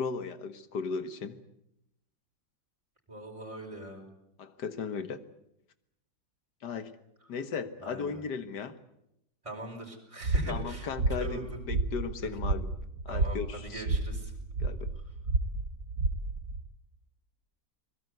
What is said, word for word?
Rolo ya üst koridor için. Vallahi öyle ya. Hakikaten öyle. Ay. Neyse hadi oyun Aynen. girelim ya. Tamamdır. Tamam kanka Gir hadi hadi. bekliyorum seni malum. Hadi Tamam, hadi görüşürüz. görüşürüz. Gel be.